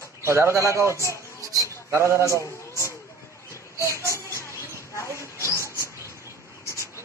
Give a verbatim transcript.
दरवाजा लगाओ, दरवाजा लगाओ।